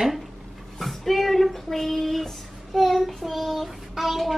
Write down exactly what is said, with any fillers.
Spoon, please. Spoon, please. I want